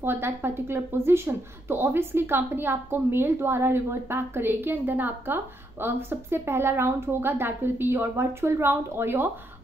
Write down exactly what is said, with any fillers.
for that particular position, तो obviously company आपको mail द्वारा रिवर्ट बैक करेगी एंड देन आपका uh, सबसे पहला राउंड होगा that will be your virtual round और योर